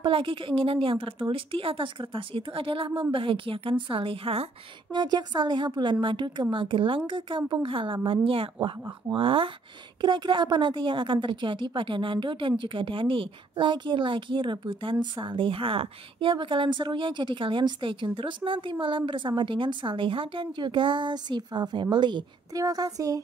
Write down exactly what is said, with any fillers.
Apalagi keinginan yang tertulis di atas kertas itu adalah membahagiakan Saleha, ngajak Saleha bulan madu ke Magelang, ke kampung halamannya. Wah wah wah, kira-kira apa nanti yang akan terjadi pada Nando dan juga Dani? Lagi-lagi rebutan Saleha. Ya bakalan seru ya, jadi kalian stay tune terus nanti malam bersama dengan Saleha dan juga Shiva Family. Terima kasih.